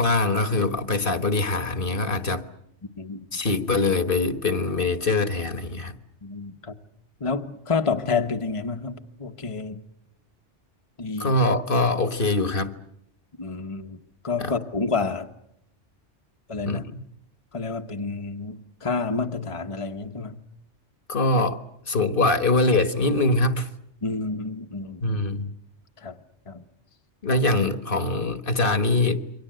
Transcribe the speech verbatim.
ว่างก็คือเอาไปสายบริหารเนี้ยก็อาจจะอืมฉีกไปเลยไปเป็นเมเนเจอร์แทนอะไรเงี้ยครับอืมครับแล้วค่าตอบแทนเป็นยังไงบ้างครับโอเคดีก็ก็โอเคอยู่ครับอืมก็ก็สูครับงกว่าอะไรนะอืมเขาเรียกว่าเป็นค่ามาตรฐานอะไรอย่างนี้ใช่ไหมก็สูงกว่าเอเวอเรสต์นิดนึงครับอืมอืมอืมอืมครับครับแล้วอย่างของอาจารย์นี่